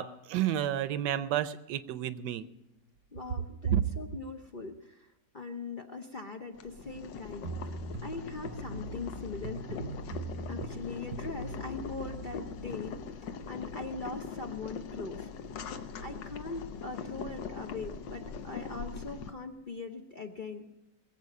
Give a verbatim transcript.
remembers it with me. Wow, that's so beautiful and uh, sad at the same time. I have something similar too. Actually, a dress I wore that day and I lost someone close. I can't uh, throw it away, but I also can't wear it again.